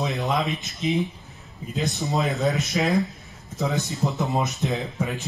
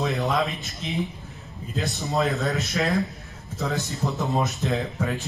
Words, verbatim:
moje lavičky, kde sú moje verše, ktoré si potom môžete prečítať.